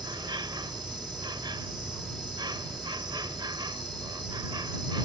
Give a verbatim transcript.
(no speech)